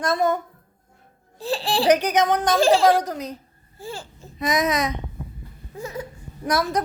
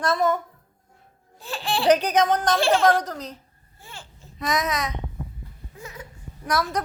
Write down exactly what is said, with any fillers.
নামো, দেখে কেমন নামতে পারো তুমি? হ্যাঁ হ্যাঁ নামতে